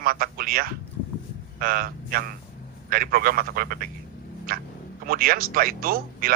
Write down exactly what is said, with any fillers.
mata kuliah uh, yang dari program mata kuliah P P G. Nah, kemudian setelah itu bila